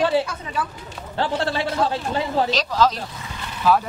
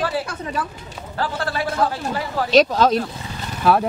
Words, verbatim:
Ikaw sa na jump? Ah, punta tayo ba? Ip, oh, im. Ah,